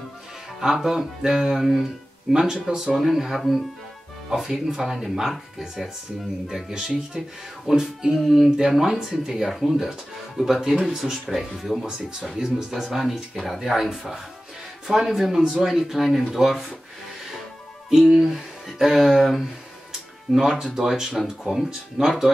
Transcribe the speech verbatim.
Aber ähm, manche Personen haben auf jeden Fall eine Marke gesetzt in der Geschichte, und in der neunzehnten Jahrhundert über Themen zu sprechen wie Homosexualismus, das war nicht gerade einfach. Vor allem, wenn man so ein kleines Dorf in äh, Norddeutschland kommt. Norddeutschland